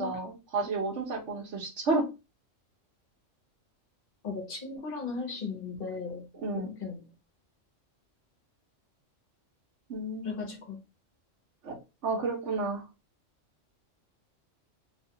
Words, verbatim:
나 바지에 오줌 쌀 뻔했어, 진짜로. 어, 뭐 친구랑은 할 수 있는데 응. 그냥 음. 그래가지고 아, 그랬구나.